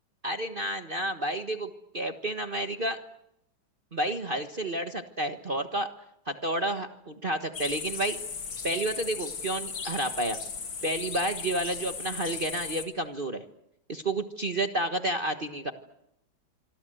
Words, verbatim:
अरे ना ना भाई, देखो कैप्टन अमेरिका भाई हल्क से लड़ सकता है, थॉर का हथौड़ा उठा सकता है, लेकिन भाई पहली बात तो देखो क्यों नहीं हरा पाया। पहली बात ये वाला जो अपना हल्क है ना, ये अभी कमजोर है, इसको कुछ चीजें ताकत है आती नहीं का।